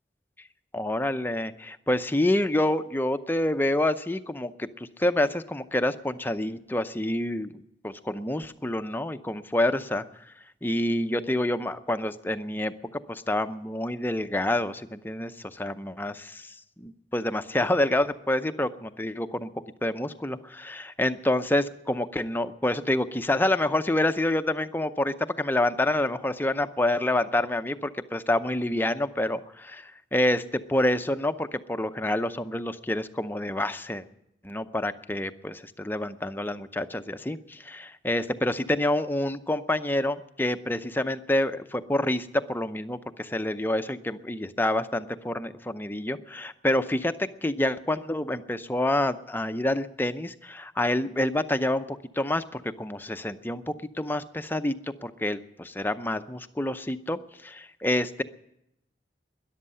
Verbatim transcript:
Órale, pues sí, yo, yo te veo así como que tú te me haces como que eras ponchadito, así, pues con músculo, ¿no? Y con fuerza. Y yo te digo, yo ma- cuando est- en mi época pues estaba muy delgado, ¿sí me entiendes? O sea, más, pues demasiado delgado se puede decir, pero como te digo, con un poquito de músculo. Entonces, como que no, por eso te digo, quizás a lo mejor si hubiera sido yo también como porrista para que me levantaran, a lo mejor sí iban a poder levantarme a mí porque pues estaba muy liviano, pero... Este, por eso no, porque por lo general los hombres los quieres como de base, ¿no? Para que pues estés levantando a las muchachas y así. Este, pero sí tenía un, un compañero que precisamente fue porrista por lo mismo, porque se le dio eso y que y estaba bastante forni- fornidillo. Pero fíjate que ya cuando empezó a, a ir al tenis, a él, él batallaba un poquito más, porque como se sentía un poquito más pesadito, porque él pues era más musculosito. este